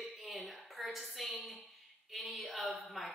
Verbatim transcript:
in purchasing any of my